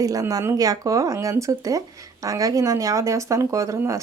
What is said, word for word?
ಇಲ್ಲ, ನನಗೆ ಯಾಕೋ ಹಂಗನ್ಸುತ್ತೆ. ಹಾಗಾಗಿ ನಾನು ಯಾವ ದೇವಸ್ಥಾನಕ್ಕೆ ಹೋದ್ರೂ